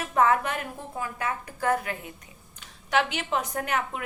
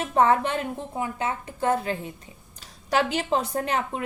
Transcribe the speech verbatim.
बार बार इनको कांटेक्ट कर रहे थे, तब ये पर्सन ने आपको